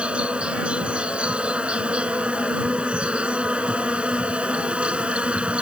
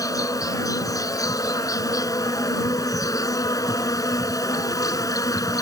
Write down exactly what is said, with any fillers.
(no speech)